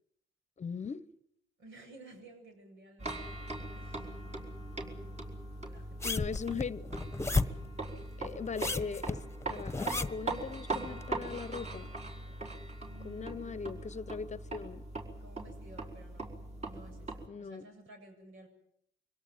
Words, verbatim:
¿Mm? Una habitación que tendría los... No, es muy... Eh, vale, eh, es ah, como una habitación para la ropa. Como un armario, que es otra habitación. Como un vestidor, pero no, no es esa. No. O sea, esa es otra que tendría...